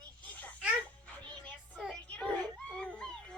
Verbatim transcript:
Никита, время супергероев.